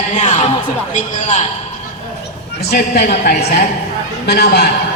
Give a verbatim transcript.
Now, tingnan lang. Reserve time ang Tyson. Manawan.